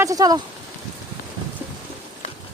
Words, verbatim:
আচ্ছা চলো।